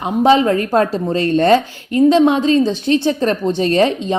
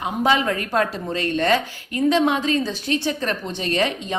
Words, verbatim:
அம்பாள் வழிபாட்டு முறையில இந்த மாதிரி இந்த ஸ்ரீசக்கர பூஜையை